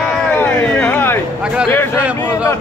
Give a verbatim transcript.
Agradecemos.